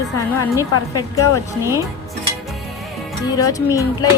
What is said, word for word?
చూసాను, అన్నీ పర్ఫెక్ట్గా వచ్చినాయి. ఈరోజు మీ ఇంట్లో